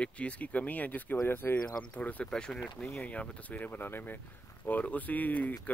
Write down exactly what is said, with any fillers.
एक चीज़ की कमी है जिसकी वजह से हम थोड़े से पैशनेट नहीं हैं यहाँ पे तस्वीरें बनाने में, और उसी